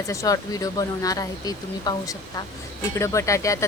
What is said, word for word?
त्याचा short video बनवणार आहे, ते तुम्ही पाहू शकता. इकडं बटाटे आता